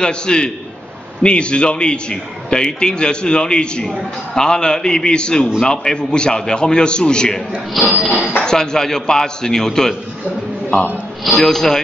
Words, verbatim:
这个是逆时钟力矩，等于盯着顺时钟力矩，然后呢力臂是五，然后 F 不晓得，后面就数学，算出来就八十牛顿，啊，这就是很。